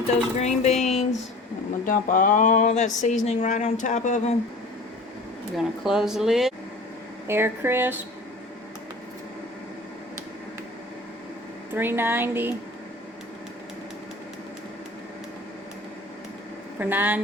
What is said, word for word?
Those green beans, I'm going to dump all that seasoning right on top of them. We're going to close the lid. Air Crisp, three ninety for nine